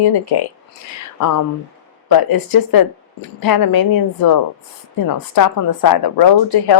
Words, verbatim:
communicate. Um, but it's just that Panamanians will, you know, stop on the side of the road to help